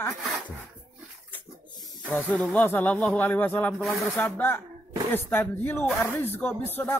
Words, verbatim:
Rasulullah Shallallahu Alaihi Wasallam telah bersabda, "Istanjilu ar-rizqa bis-shadaqah."